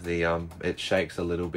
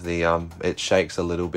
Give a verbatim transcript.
The um, it shakes a little bit.